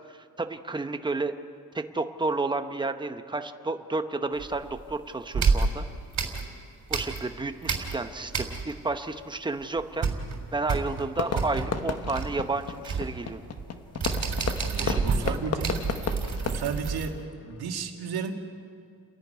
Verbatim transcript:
Tabii klinik öyle tek doktorla olan bir yer değildi. Kaç, dört ya da beş tane doktor çalışıyor şu anda. O şekilde büyütmüştük yani sistemi. İlk başta hiç müşterimiz yokken ben ayrıldığımda aylık on tane yabancı müşteri geliyordu. Bu sadece, sadece diş üzerinde